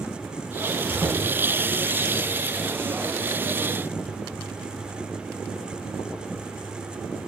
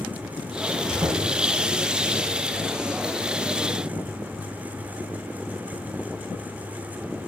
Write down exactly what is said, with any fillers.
(no speech)